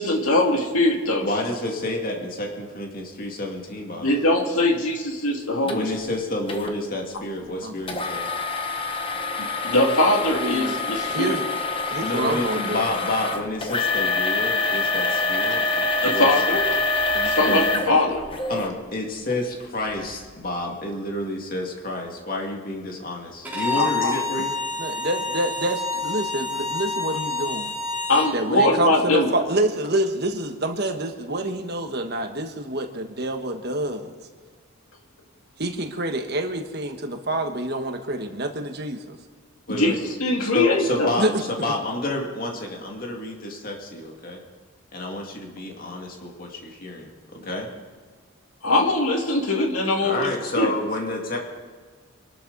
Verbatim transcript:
is the Holy Spirit, though. Why does it say that in Second Corinthians three seventeen, Bob? It don't say Jesus is the Holy Spirit. When it says the Lord is that Spirit, what Spirit is that? The Father is the Spirit. No, no, Bob, Bob, when it says the Lord is that Spirit. The Father? It's talking about the Father. Uh, it says Christ, Bob. It literally says Christ. Why are you being dishonest? Do you want to read it for you? No, that, that, that's, listen, listen what he's doing. I'm that when it comes to the fa- listen, listen, this is, I'm telling you, this is, whether he knows or not, this is what the devil does. He can credit everything to the Father, but he don't want to credit nothing to Jesus. Wait, Jesus wait. didn't create so, so, Bob, so Bob, I'm gonna one second. I'm gonna read this text to you, okay? And I want you to be honest with what you're hearing, okay? I'm gonna listen to it, and then I'm gonna. All right. So when the text.